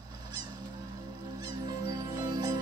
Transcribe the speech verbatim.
(no speech)